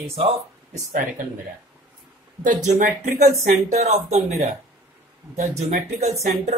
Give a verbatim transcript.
case of spherical mirror. The geometrical center of the mirror, the geometrical center